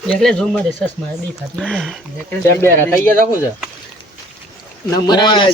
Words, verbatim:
એટલે જો મારે સસમાં દેખાતી નહીં એટલે બે રતાઈ રાખું છે નંબર